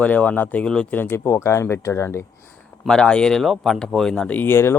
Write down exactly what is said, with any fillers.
ఏమన్నా తెగులు వచ్చిందని చెప్పి ఒక ఆయన పెట్టాడండి. మరి ఆ ఏరియాలో పంట పోయిందంట. ఈ ఏరియాలో